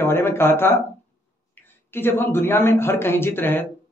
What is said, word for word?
बारे में कहा था कि जब हम दुनिया में हर कहीं जीत रहे